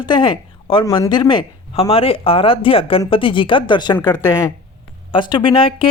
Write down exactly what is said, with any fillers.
चलते हैं और मंदिर में हमारे आराध्य गणपति जी का दर्शन करते हैं। अष्टविनायक के